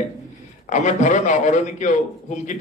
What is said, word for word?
আমার ধারণা অরণিকেও হুমকি